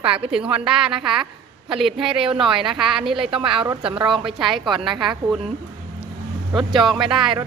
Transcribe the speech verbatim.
ฝากไปถึง Honda นะคะผลิตให้เร็วหน่อยนะคะอันนี้เลยต้องมาเอารถสำรองไปใช้ก่อนนะคะคุณรถจองไม่ได้รถ